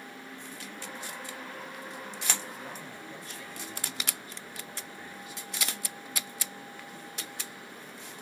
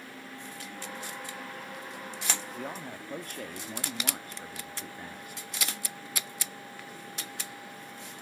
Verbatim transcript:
Both days, morning watch for